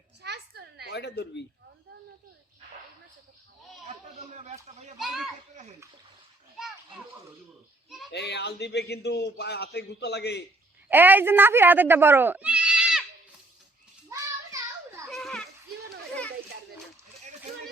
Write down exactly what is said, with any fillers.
শাস্ত্র না কয়টা ধরবি অন্ধ না তো এই মাসে তো খাওয়া একটা ধরলে ব্যস্তা ভাইয়া বড় কেটে গেছে এই আল দিবে কিন্তু হাতে গুতা লাগে এই যে নাফির হাতেরটা বড়